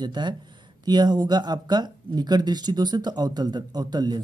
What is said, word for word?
देता है, तो यह होगा आपका निकट दृष्टि दोष है तो अवतल अवतल लेंस